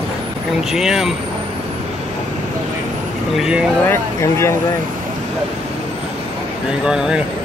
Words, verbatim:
M G M. M G M Grand. M G M Grand. Grand Garden Arena.